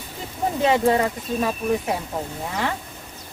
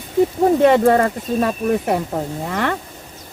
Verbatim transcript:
Meskipun dia dua ratus lima puluh sampelnya,